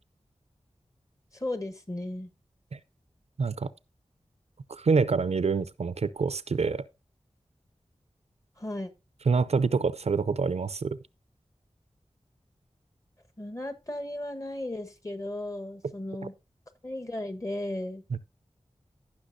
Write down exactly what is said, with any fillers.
そうですね。なんか、僕船から見る海とかも結構好きで、はい。船旅とかってされたことあります？船旅はないですけど、その、海外で